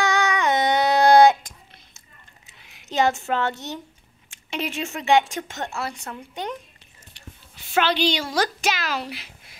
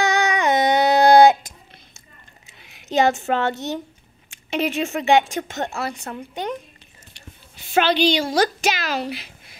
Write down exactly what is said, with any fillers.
yelled Froggy. Did you forget to put on something? Froggy looked down